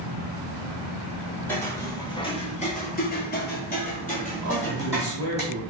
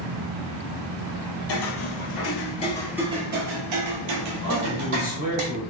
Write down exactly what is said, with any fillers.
Often he would swear to